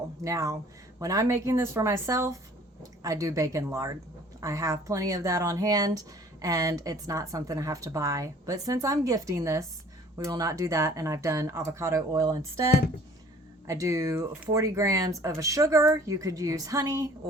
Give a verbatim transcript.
Now, when I'm making this for myself, I do bacon lard. I have plenty of that on hand, and it's not something I have to buy. But since I'm gifting this, we will not do that, and I've done avocado oil instead. I do forty grams of a sugar. You could use honey